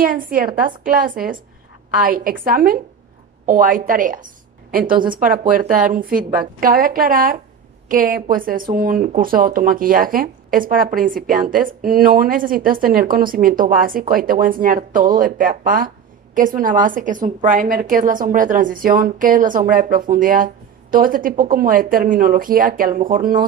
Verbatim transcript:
Y en ciertas clases hay examen o hay tareas. Entonces, para poderte dar un feedback. Cabe aclarar que pues es un curso de automaquillaje, es para principiantes, no necesitas tener conocimiento básico, ahí te voy a enseñar todo de pe a pa, qué es una base, qué es un primer, qué es la sombra de transición, qué es la sombra de profundidad, todo este tipo como de terminología que a lo mejor no